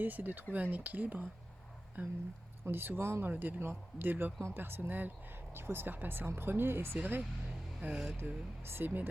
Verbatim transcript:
C'est de trouver un équilibre. Euh, on dit souvent dans le développement, développement personnel qu'il faut se faire passer en premier, et c'est vrai, euh, de s'aimer